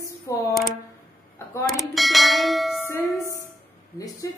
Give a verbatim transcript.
for according to time, since निश्चित